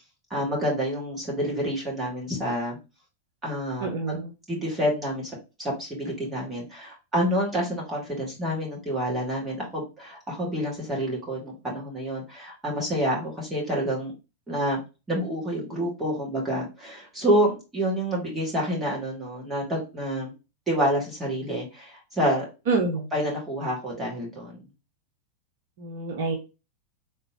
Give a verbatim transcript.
Ah, maganda yung sa deliberation namin sa, ah, Mm. pagde-defend namin sa sa possibility namin. Ano, ang taas na ng confidence namin, ng tiwala namin. Ako ako bilang sa sarili ko nung panahon na yun, ah, masaya ako kasi talagang na nabuo ko yung grupo kumbaga. So, yun yung nagbigay sa'kin na ano 'no, na tag na tiwala sa sarili, sa Mm. tagumpay na nakuha ko dahil dun. Hmm, ay